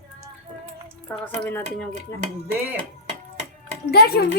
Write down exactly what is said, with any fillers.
Kakasawin natin yung gitna. Hindi. Guys, yung